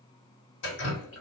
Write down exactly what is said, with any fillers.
(no speech)